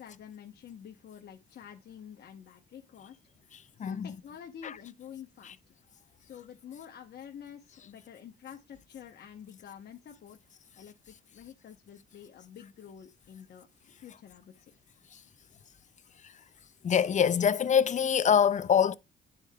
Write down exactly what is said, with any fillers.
as I mentioned before, like charging and battery cost. So Mhm. technology is improving fast. So with more awareness, better infrastructure, and the government support, electric vehicles will play a big role in the future, I would say. De- yes, definitely. Um, also.